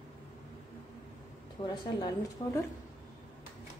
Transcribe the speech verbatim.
थोड़ा सा लाल मिर्च पाउडर,